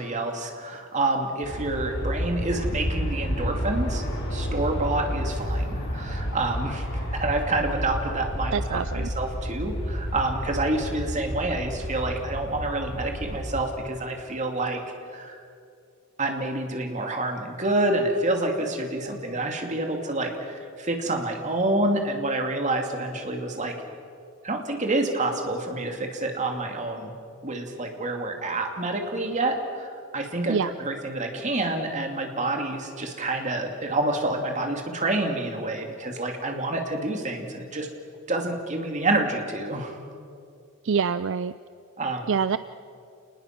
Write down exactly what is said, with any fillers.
else. Um, if your brain isn't making the endorphins, store-bought is fine. Um, and I've kind of adopted that mindset awesome. myself too, because um, I used to be the same way. I used to feel like I don't want to really medicate myself because then I feel like I'm maybe doing more harm than good, and it feels like this should be something that I should be able to like fix on my own. And what I realized eventually was like, I don't think it is possible for me to fix it on my own with like where we're at medically yet. I think I've yeah. done everything that I can, and my body's just kind of, it almost felt like my body's betraying me in a way, because like I want it to do things and it just doesn't give me the energy to. Yeah, right. Um, yeah, that